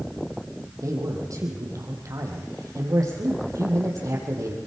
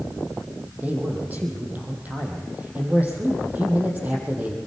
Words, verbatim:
They were too young, tired, and were asleep a few minutes after they